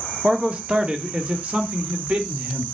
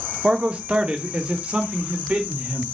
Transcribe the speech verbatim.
Fargo started as if something had bitten him.